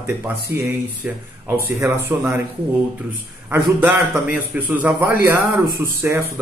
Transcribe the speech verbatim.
ter paciência ao se relacionarem com outros, ajudar também as pessoas a avaliar o sucesso da